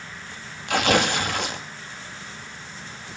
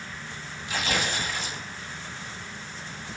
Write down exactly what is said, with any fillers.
(no speech)